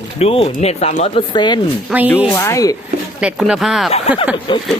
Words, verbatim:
ดูเน็ต สามร้อยเปอร์เซ็นต์ ดูไว้เน็ตคุณภาพ